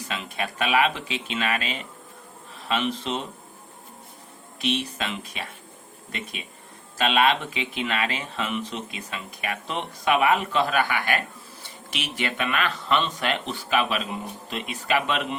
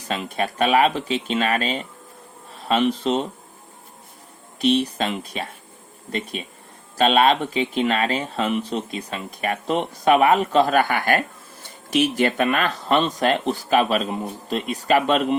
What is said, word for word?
संख्या, तालाब के किनारे हंसों की संख्या। देखिए तालाब के किनारे हंसों की संख्या, तो सवाल कह रहा है कि जितना हंस है उसका वर्गमूल, तो इसका वर्गमूल